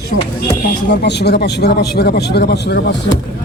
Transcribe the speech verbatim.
পাঁচশো পাঁচশো টাকা পাঁচশো টাকা পাঁচশো টাকা পাঁচশো টাকা পাঁচশো টাকা পাঁচশো টাকা পাঁচশো